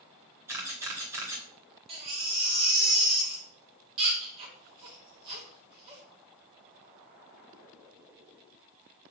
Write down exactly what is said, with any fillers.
(no speech)